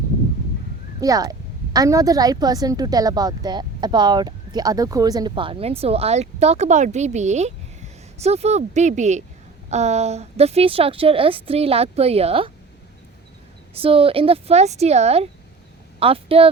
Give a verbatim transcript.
yeah, I'm not the right person to tell about the about the other course and departments, so I'll talk about B B A. So for B B A, uh, the fee structure is three lakh per year. So in the first year, after